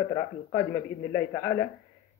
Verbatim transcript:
الفترة القادمة بإذن الله تعالى